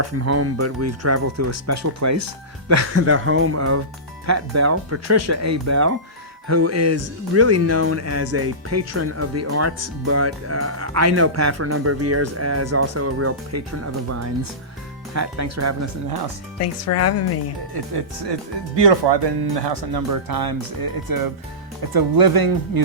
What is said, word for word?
from home, but we've traveled to a special place, the, the home of Pat Bell, Patricia A. Bell, who is really known as a patron of the arts, but uh, I know Pat for a number of years as also a real patron of the vines. Pat, thanks for having us in the house. Thanks for having me. It, it's, it's it's beautiful. I've been in the house a number of times. It, it's a it's a living museum.